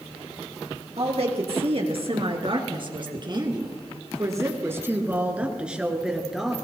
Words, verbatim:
All they could see in the semi-darkness was the candy, for Zip was too balled up to show a bit of dog.